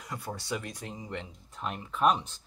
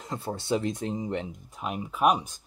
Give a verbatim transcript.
for servicing when the time comes.